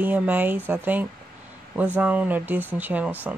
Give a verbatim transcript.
V M As, I think, was on, or Disney Channel something.